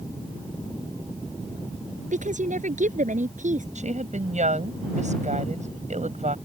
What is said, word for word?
Because you never give them any peace. She had been young, misguided, ill-advised.